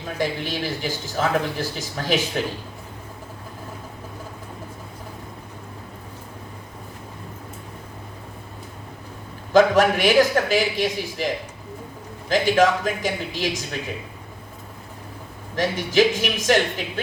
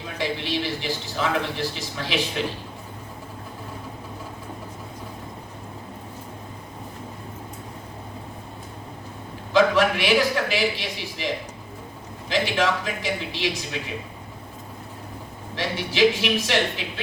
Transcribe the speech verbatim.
I believe is Justice Honorable Justice Maheshwari. But one rarest of rare case is there, when the document can be de-exhibited. When the judge himself